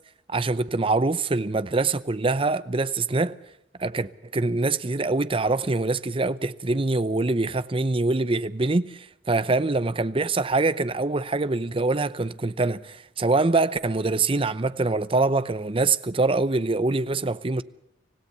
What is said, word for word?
عشان كنت معروف في المدرسة كلها بلا استثناء. آه، كان كان ناس كتير قوي تعرفني، وناس كتير قوي بتحترمني، واللي بيخاف مني واللي بيحبني. فاهم، لما كان بيحصل حاجة كان أول حاجة بيلجأوا لها كنت كنت أنا. سواء بقى كان مدرسين عامة ولا طلبة، كانوا ناس كتار قوي بيلجأوا لي مثلا لو في